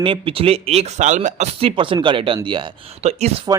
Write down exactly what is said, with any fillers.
ने पिछले एक साल में अस्सी परसेंट का रिटर्न दिया है। तो इस फंड